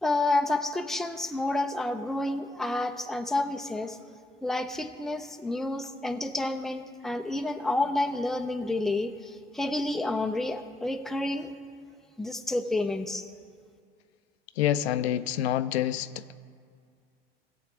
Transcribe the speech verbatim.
Uh, and subscriptions models are growing apps and services like fitness, news, entertainment, and even online learning rely heavily on re- recurring digital payments. Yes, and it's not just